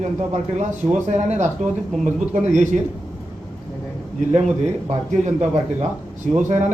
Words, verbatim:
जनता पार्टीला शिवसेना आणि राष्ट्रवादी मजबूत करण्यात यश येईल. जिल्ह्यामध्ये भारतीय जनता पार्टीला शिवसेना